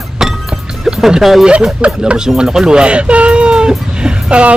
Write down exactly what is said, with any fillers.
Tapos yung ano ko, luha ko.